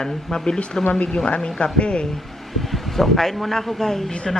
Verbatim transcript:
Mabilis lumamig yung aming kape. So, kain muna ako guys. Dito na